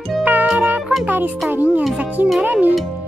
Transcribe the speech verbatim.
para contar historinhas aqui no Arami.